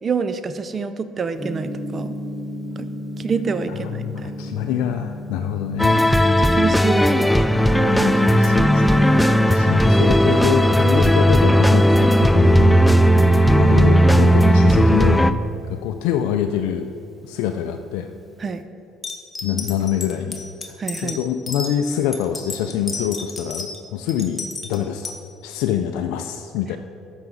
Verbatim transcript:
ようにしか写真を撮ってはいけないとか、なんか切れてはいけないみたいな。決まりが、なるほどね。めっちゃ厳しい。手を上げてる姿があって、はい、な斜めぐらいに、はいはい、と同じ姿をして写真に写ろうとしたらもうすぐに「ダメです」と「失礼にあたります」みたいな。